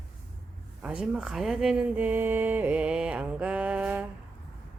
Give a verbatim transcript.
아줌마 가야 되는데 왜 안 가?